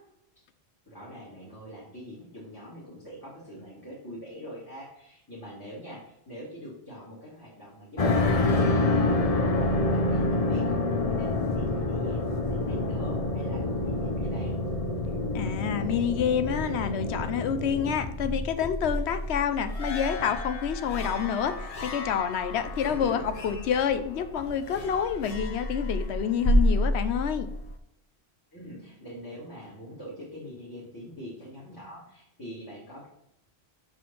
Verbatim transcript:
Rõ ràng bạn ơi, làm cái gì mà chung nhóm thì cũng sẽ có cái sự đoàn kết vui vẻ rồi ha. Nhưng mà nếu nha, nếu chỉ được chọn một cái hoạt động mà giúp À, mini game á, là lựa chọn nơi ưu tiên nha, tại vì cái tính tương tác cao nè, mà dễ tạo không khí sôi động nữa. Mấy cái trò này đó thì nó vừa học vừa chơi, giúp mọi người kết nối và ghi nhớ tiếng Việt tự nhiên hơn nhiều á bạn ơi. Ừm, nên nếu mà muốn tổ chức cái mini game tiếng Việt cho nhóm nhỏ thì bạn có